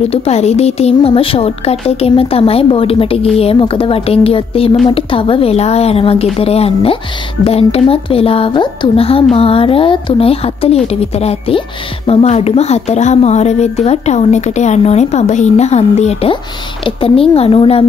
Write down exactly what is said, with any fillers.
රුදු පරිදි ඉතින් මම ෂෝට් කට් එකෙන්ම තමයි බෝඩිමට ගියේ. මොකද වටෙන් ගියොත් එහෙම මට තව වෙලා යනවා ගෙදර යන්න. දැන්ටමත් වෙලාව තුනමාර තුනයි හතලියට විතර ඇති. මම අඩුම හතරමාර වෙද්දිවත් ටවුන් එකට යන්න ඕනේ පඹහින්න හන්දියට. එතනින් අනූනමය